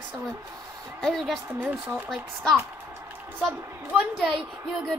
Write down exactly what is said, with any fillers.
So uh, this is just the moonsault. Like, stop. So one day you're gonna